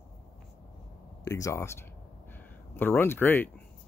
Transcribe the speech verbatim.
exhaust, but it runs great.